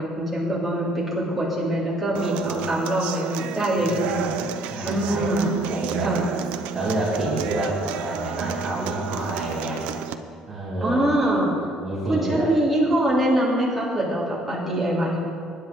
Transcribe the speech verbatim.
คุณแชมป์ก็บอกมันเป็นคนขวดใช่ไหมแล้วก็มีเอาตามรอบเลยได้เลยค่ะค่ะแล้วเลือกสีแบบเอาอ๋อคุณแชมป์มียี่ห้อแนะนำไหมคะเผื่อเราแบบ ดี ไอ วาย